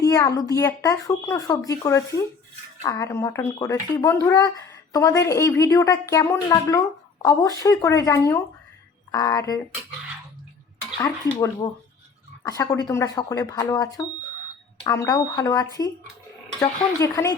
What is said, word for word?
দিয়ে আলু দিয়ে একটা শুকনো সবজি করেছি আর মটন করেছি। বন্ধুরা, তোমাদের এই ভিডিওটা কেমন লাগলো অবশ্যই করে জানিও। আর আর কি বলবো, আশা করি তোমরা সকলে ভালো আছো, আমরাও ভালো আছি। যখন যেখানেই